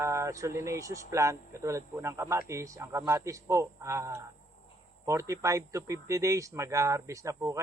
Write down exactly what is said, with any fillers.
Uh, solanaceous plant, katulad po ng kamatis. Ang kamatis po, uh, forty-five to fifty days, mag-harvest na po kayo.